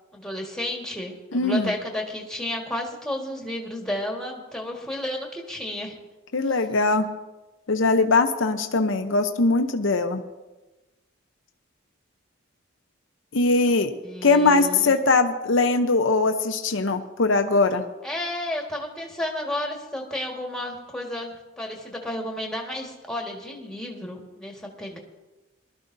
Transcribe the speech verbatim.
adolescente, a Hum, biblioteca daqui tinha quase todos os livros dela, então eu fui lendo o que tinha. que legal. Eu já li bastante também, gosto muito dela. E que mais que você E está lendo ou assistindo por agora? é, eu tava pensando agora se eu tenho alguma coisa parecida para recomendar, mas olha, de livro nessa pegada.